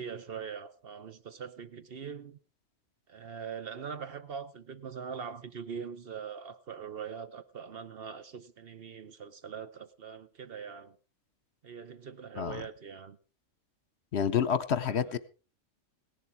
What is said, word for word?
شوية فمش بسافر كتير. آه، لأن أنا بحب أقعد في البيت مثلا ألعب فيديو جيمز، آه، أقرأ روايات، أقرأ منها، أشوف أنمي، مسلسلات، أفلام كده يعني. هي دي بتبقى اه، هواياتي يعني. يعني دول اكتر حاجات